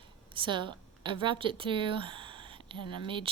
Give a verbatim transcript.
So I've wrapped it through and I made